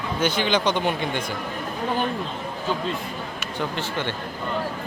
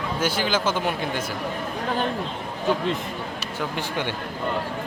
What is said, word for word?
দেশিগুলা কত মন কিনতেছে? চব্বিশ চব্বিশ করে।